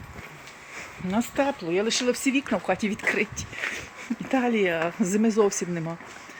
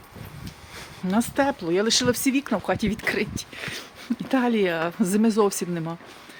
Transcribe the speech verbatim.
У нас тепло. Я лишила всі вікна в хаті відкриті. Італія, зими зовсім нема.